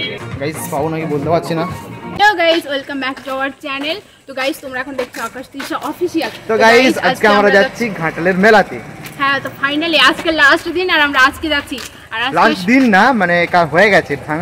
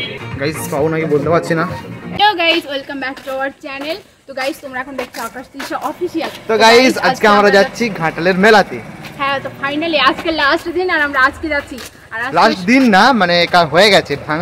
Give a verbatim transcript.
Guys পাও নাকি বলতে পারছি না। Hello guys, welcome back to our channel. তো গাইস তোমরা এখন দেখছো আকাশ তৃষা অফিশিয়াল। তো গাইস আজকে আমরা যাচ্ছি ঘাটালের মেলাতে। হ্যাঁ, তো ফাইনালি আজকে লাস্ট দিন আর আমরা আজকে যাচ্ছি। আর লাস্ট দিন না, মানে হয়ে গেছে